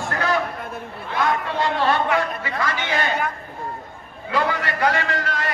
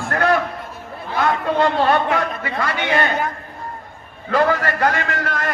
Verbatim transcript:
सिर्फ आपको वो मोहब्बत दिखानी है, लोगों से गले मिलना है।